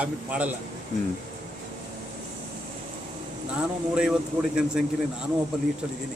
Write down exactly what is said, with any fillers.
ಕಾಮಿಟ್ ಮಾಡಲ್ಲ. ನಾನು ನೂರೈವತ್ತು ಕೋಟಿ ಜನಸಂಖ್ಯೆಯಲ್ಲಿ ನಾನು ಒಬ್ಬ ಲೀಸ್ಟರ್ ಇದ್ದೀನಿ.